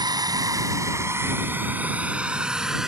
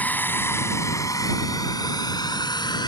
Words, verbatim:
(no speech)